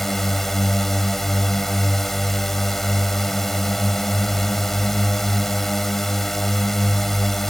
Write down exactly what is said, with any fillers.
(no speech)